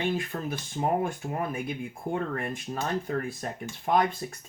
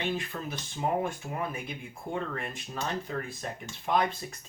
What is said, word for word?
range from the smallest one, they give you quarter inch, nine thirty-seconds, five sixteenths,